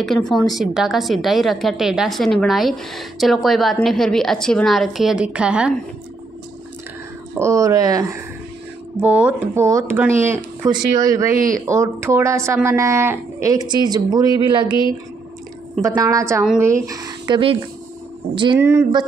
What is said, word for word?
लेकिन फ़ोन सीधा का सीधा ही रखा, टेढ़ा से नहीं बनाई। चलो कोई बात नहीं, फिर भी अच्छी बना रखी है, दिखा है। और बहुत बहुत घनी खुशी हुई भाई। और थोड़ा सा मैंने एक चीज़ बुरी भी लगी, बताना चाहूँगी कि भी जिन